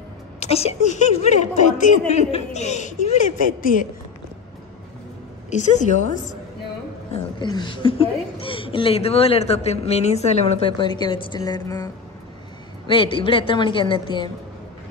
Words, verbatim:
ഇവിടെ ഇവിടെ എത്തിയേ. Is this yours? No. Okay. ഇല്ല, ഇതുപോലെ ഒരു തൊപ്പി മിനീസോയിൽ നമ്മൾ പോയി പഠിക്കാൻ വെച്ചിട്ടില്ലായിരുന്നു. വെയിറ്റ്, ഇവിടെ എത്ര മണിക്ക് എന്ന് എത്തിയേ?